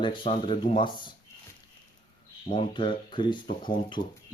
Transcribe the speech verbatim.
Alexandre Dumas, Monte Cristo Contu.